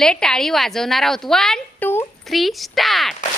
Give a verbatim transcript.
टाळी वाजवणार आहोत. One two three start.